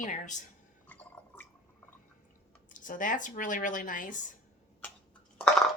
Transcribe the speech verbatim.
containers. So that's really, really nice.